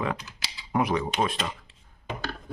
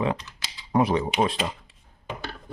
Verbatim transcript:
Але можливо, ось так.